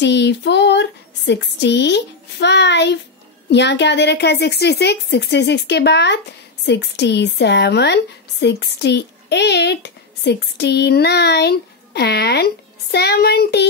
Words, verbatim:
Sixty four, sixty five. यहाँ क्या दे रखा है? Sixty six. सिक्सटी सिक्स के बाद sixty seven, sixty eight, sixty nine and seventy.